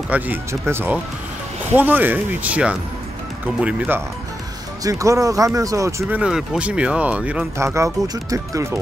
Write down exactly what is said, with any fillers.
까지 접해서 코너에 위치한 건물입니다. 지금 걸어가면서 주변을 보시면 이런 다가구 주택들도